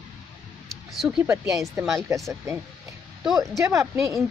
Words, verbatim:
सूखी पत्तियाँ इस्तेमाल कर सकते हैं। तो जब आपने इन